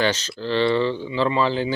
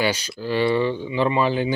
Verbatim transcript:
теж е, нормальний.